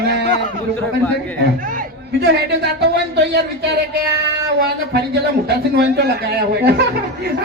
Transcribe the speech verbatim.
બીજો હેડે જતો હોય ને તો યાર વિચારે કે આ વાળા ફરી ગયેલા મોટા થી હોય તો લગાયા હોય